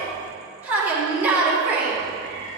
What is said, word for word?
I am not afraid.